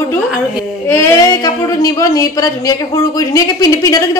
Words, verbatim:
আৰু এই কাপোৰটো নিব নি পেলাই ধুনীয়াকে সৰু কৰি ধুনীয়াকে পিন্ধি পিন্ধাটো